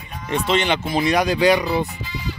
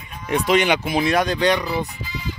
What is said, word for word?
Estoy en la comunidad de Berros.